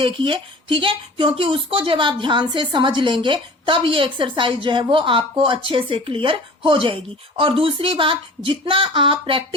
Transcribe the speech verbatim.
देखिए, ठीक है, क्योंकि उसको जब आप ध्यान से समझ लेंगे तब ये एक्सरसाइज जो है वो आपको अच्छे से क्लियर हो जाएगी। और दूसरी बात, जितना आप प्रैक्टिस